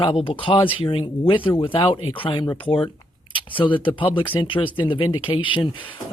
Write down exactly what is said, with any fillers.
probable cause hearing with or without a crime report, so that the public's interest in the vindication